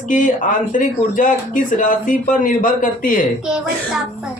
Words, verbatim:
की आंतरिक ऊर्जा किस राशि पर निर्भर करती है? केवल ताप पर।